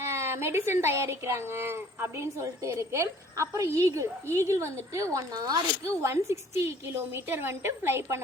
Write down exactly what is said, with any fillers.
Medicine தயாரிக்கிறாங்க அப்படின்னு சொல்லிட்டு இருக்கு. அப்புறம் ஈகிள் ஈகிள் வந்துட்டு ஒன் ஹவருக்கு ஒன் சிக்ஸ்டி கிலோமீட்டர் வந்துட்டு ஃப்ளை பண்ண